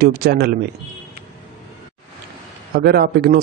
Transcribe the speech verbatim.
YouTube channel में। अगर आप इग्नू